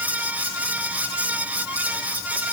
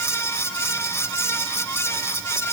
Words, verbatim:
(no speech)